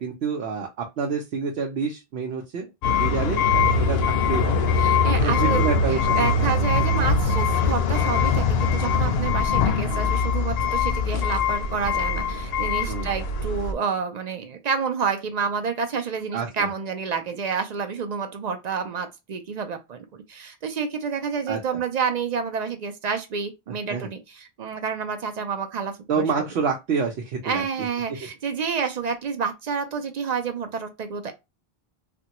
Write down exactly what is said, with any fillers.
কিন্তু আ আপনাদের signature dish main হচ্ছে বিরিয়ানি। এটা থাকতেই হবে। হ্যাঁ, এটা আসলে যেকোনো একটা অনুষ্ঠানে। দেখা যায় যে মাছ-টাছ ভর্তা সবই থাকে। কিন্তু যখন আপনার বাসায় একটা গেস্ট আসবে শুধুমাত্র তো সেটা দিয়ে আসলে আপ্যায়ন করা যায় না। হুম। জিনিসটা একটু আ মানে কেমন হয় কিংবা আমাদের কাছে আসলে জিনিসটা আচ্ছা। কেমন জানি লাগে যে আসলে আমি শুধুমাত্র ভর্তা মাছ দিয়ে কিভাবে আপ্যায়ন করি। তো সেক্ষেত্রে দেখা যায় যেহেতু আচ্ছা। আমরা জানি যে আমাদের বাসায় গেস্ট আসবেই ম্যান্ডেটরি। উম কারণ আমার চাচা, মামা, খালা, তো ফুফুরা মাংস সবাই রাখতেই হয় সেক্ষেত্রে হ্যাঁ, আরকি। হ্যাঁ, হ্যাঁ। যে যেই আসুক এট লিস্ট বাচ্চারা তো যেটি হয় যে ভর্তা-টর্তা এগুলো তো